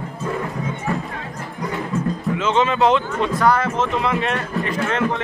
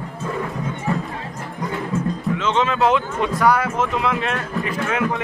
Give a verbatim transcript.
लोगों में बहुत उत्साह है, बहुत उमंग है इस ट्रेन को